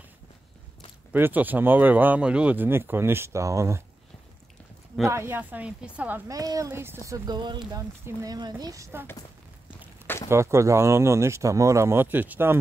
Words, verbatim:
Pitao sam ove vamo ljudi, niko ništa, ono. Da, ja sam im pisala mail, isto su odgovorili da oni s tim nemaju ništa. Tako da ono ništa, moram otići tamo.